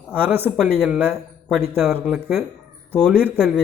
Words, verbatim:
அரசு பள்ளிகளில் படித்தவர்களுக்கு தொழிற்கல்வி